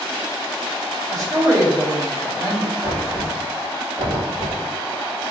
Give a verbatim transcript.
A story is a way to find.